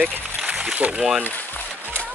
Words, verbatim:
You put one